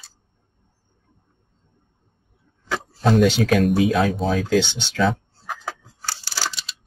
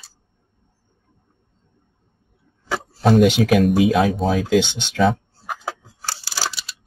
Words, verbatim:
unless you can D I Y this strap.